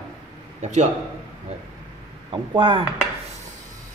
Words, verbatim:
Đẹp chưa? Đấy. Nóng quá.